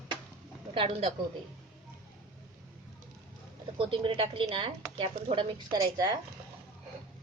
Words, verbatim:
काढून दाखवते. आता कोथिंबीर टाकली ना की आपण थोडा मिक्स करायचा.